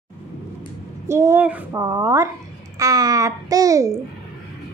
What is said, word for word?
A for apple.